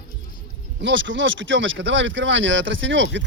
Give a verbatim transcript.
В ножку, в ножку, Тьомочка, давай відкривання, Тростянюк, відкривання.